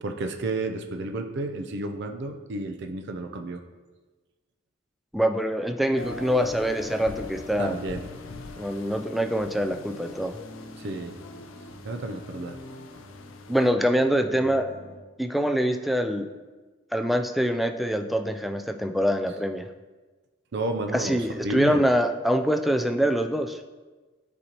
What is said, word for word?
porque es que después del golpe él siguió jugando y el técnico no lo cambió. Bueno, pero el técnico que no va a saber ese rato que está... También. No, no, no hay como echarle la culpa de todo. Sí, eso también es verdad. Bueno, cambiando de tema, ¿y cómo le viste al, al Manchester United y al Tottenham esta temporada en la Premier? No, man, Casi no, estuvieron a, a un puesto de descender los dos.